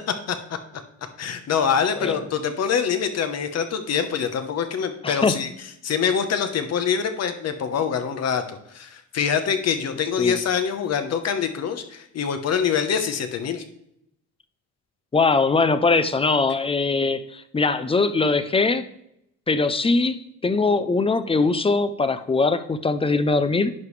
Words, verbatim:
No, vale, pero tú te pones el límite, administra tu tiempo. Yo tampoco es que me. Pero sí, sí me gustan los tiempos libres, pues me pongo a jugar un rato. Fíjate que yo tengo diez años jugando Candy Crush y voy por el nivel diecisiete mil. Wow, bueno, por eso, no. Eh, mira, yo lo dejé, pero sí tengo uno que uso para jugar justo antes de irme a dormir,